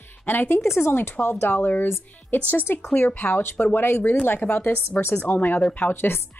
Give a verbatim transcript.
And I think this is only twelve dollars. It's just a clear pouch, but what I really like about this versus all my other pouches